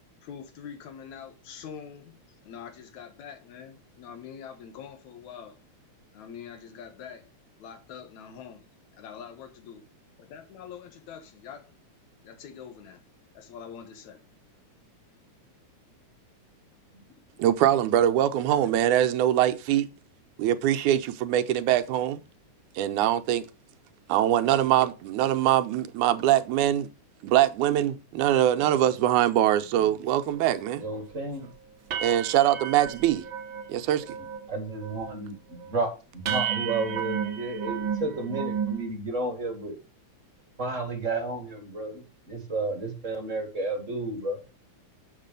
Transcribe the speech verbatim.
Proof three coming out soon. You know, I just got back, man. You know what I mean? I've been gone for a while. You know what I mean? I just got back, locked up, now I'm home. I got a lot of work to do. But that's my little introduction. Y'all, y'all take over now. That's what I wanted to say. No problem, brother. Welcome home, man. That is no light feat. We appreciate you for making it back home. And I don't think I don't want none of my none of my my black men, black women, none of none of us behind bars. So welcome back, man. Okay. And shout out to Max B. Yes, Hersky. I just wanted to drop, drop who I was. Yeah, it took a minute for me to get on here, but finally got on here, brother. This uh this Fam America Abdul, bro.